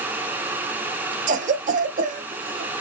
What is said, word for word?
(no speech)